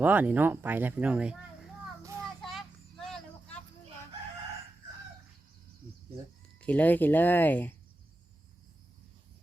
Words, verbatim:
ว่านี่เนาะไปแล้วพี่น้องเลยขี่เลยขี่เลย